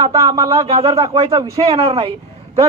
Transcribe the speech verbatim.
आता आम्हाला गाजर दाखवायचा विषय येणार नाही. तर